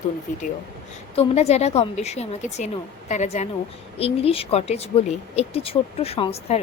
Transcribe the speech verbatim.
নতুন ভিডিও। তোমরা যারা কম বেশি আমাকে চেনো তারা জানো ইংলিশ কটেজ বলে একটি ছোট্ট সংস্থা